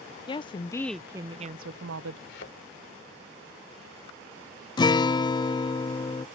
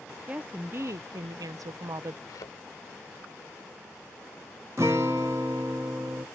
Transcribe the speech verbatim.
Yes, indeed, came the answer from all the